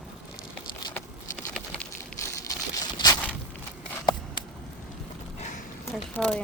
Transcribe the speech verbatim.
There's probably